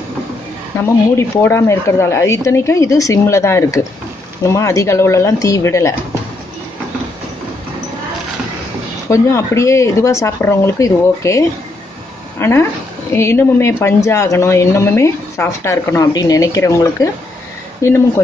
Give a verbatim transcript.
நம்ம மூடி போடாமல் இருக்கிறதால இத்தனைக்கும் இது சிம்மில் தான் இருக்குது. நம்ம அதிக அளவுலலாம் தீ விடலை. கொஞ்சம் அப்படியே இதுவாக சாப்பிட்றவங்களுக்கு இது ஓகே. ஆனால் இன்னமுமே பஞ்சாகணும், இன்னமுமே சாஃப்டாக இருக்கணும் அப்படின்னு நினைக்கிறவங்களுக்கு இன்னமும்